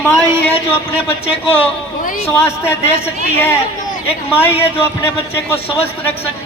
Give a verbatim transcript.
माँ ही है जो अपने बच्चे को स्वास्थ्य दे सकती है, एक माँ ही है जो अपने बच्चे को स्वस्थ रख सकती है।